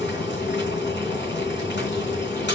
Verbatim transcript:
(no speech)